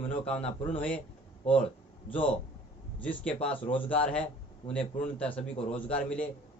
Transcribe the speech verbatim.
मनोकामना पूर्ण हुए, और जो जिसके पास रोजगार है उन्हें पूर्णतः सभी को रोजगार मिले,